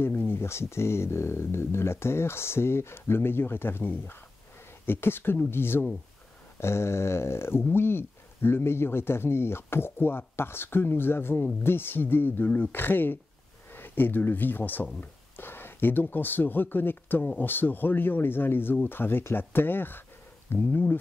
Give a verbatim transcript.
université de, de, de la Terre, c'est le meilleur est à venir. Et qu'est-ce que nous disons? euh, Oui, le meilleur est à venir. Pourquoi? Parce que nous avons décidé de le créer et de le vivre ensemble. Et donc en se reconnectant, en se reliant les uns les autres avec la Terre, nous le